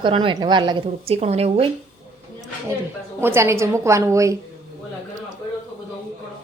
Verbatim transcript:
કરવાનું એટલે વાર લાગે, થોડુંક ચીકણું ને એવું હોય એટલે ઊંચા નીચું મૂકવાનું હોય.